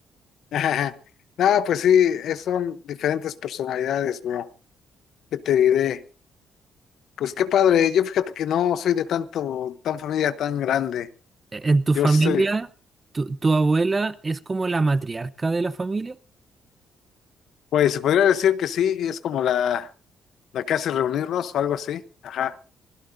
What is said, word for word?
No, pues sí, es- son diferentes personalidades, bro. ¿Qué te diré? Pues qué padre. Yo fíjate que no soy de tanto, tan familia tan grande. ¿En tu Yo soy, familia, tu, tu abuela es como la matriarca de la familia? pues se podría decir que sí, es como la, la que hace reunirnos o algo así. Ajá.